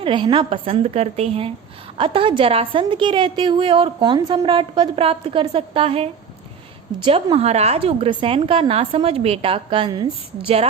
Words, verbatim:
रहना पसंद करते हैं। अतः जरासंध के रहते हुए और कौन सम्राट पद प्राप्त कर सकता है? जब महाराज उग्रसेन का नासमझ बेटा कंस जरा